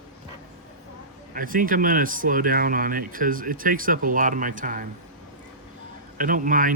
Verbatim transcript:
I think I'm going to slow down on it because it takes up a lot of my time. I don't mind